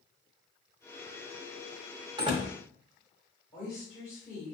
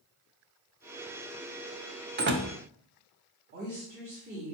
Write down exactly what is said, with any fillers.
Oyster's feet